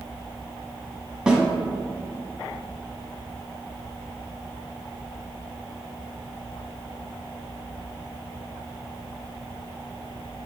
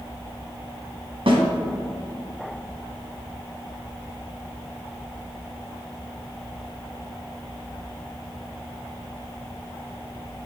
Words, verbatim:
(no speech)